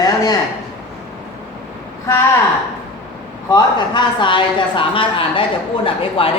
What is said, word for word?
แล้วเนี่ยค่าคอสกับค่าไซน์จะสามารถอ่านได้จากคู่อันดับ x y ได้